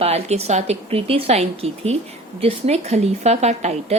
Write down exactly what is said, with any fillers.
पाल के साथ एक ट्रीटी साइन की थी जिसमें खलीफा का टाइटल